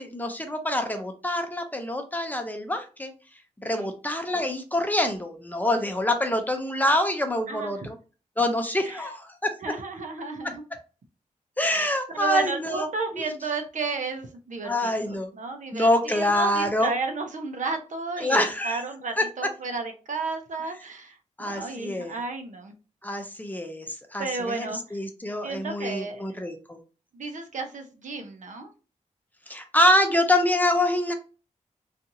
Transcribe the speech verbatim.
no sirvo para rebotar la pelota, la del básquet, rebotarla e ir corriendo. No, dejo la pelota en un lado y yo me voy por otro. Ah. No, no sirvo. Pero Ay, bueno, el no. punto siento es que es Ay, divertirnos, no. ¿no? No, Divertirnos, claro. distraernos un rato y Cla estar un ratito fuera de casa, ¿no? Así Y es, ay, no. así es. Pero Hacer bueno, ejercicio es siento muy, que muy rico. dices que haces gym, ¿no? Ah, yo también hago gimna